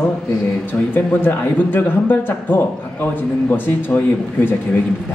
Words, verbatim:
네, 저희 팬분들, 아이분들과 한 발짝 더 가까워지는 것이 저희의 목표이자 계획입니다.